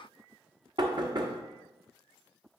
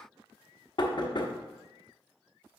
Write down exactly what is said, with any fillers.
(no speech)